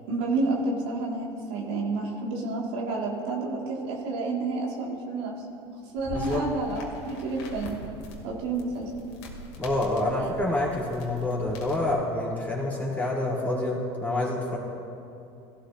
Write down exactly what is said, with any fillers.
باميل أكتر بصراحة لنهاية السعيدة، يعني ما أحبش إن أنا أتفرّج على بتاع ده وبعد كده في الآخر ألاقي النهاية أسوأ من الفيلم نفسه، خاصةً لو أنا بالضبط. قاعدة على طول الفيلم أو طول المسلسل. اه اه انا على فكره معاكي في الموضوع ده، اللي هو يعني تخيلي مثلا انت قاعده فاضيه، انا عايزه اتفرج